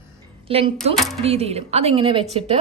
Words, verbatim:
ലെങ്ത്തും വീതിയിലും അതെങ്ങനെ വെച്ചിട്ട്